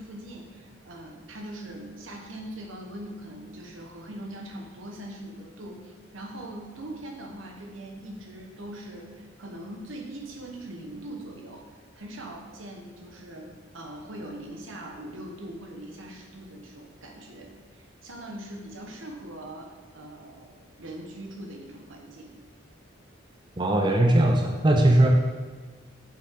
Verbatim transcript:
附近，呃，它就是夏天最高的温度可能就是和黑龙江差不多三十五个度，然后冬天的话，这边一直都是可能最低气温就是零度左右，很少见就是呃会有零下五六度或者零下十度的这种感觉，相当于是比较适合呃人居住的一种环境。哦，原来是这样子。那其实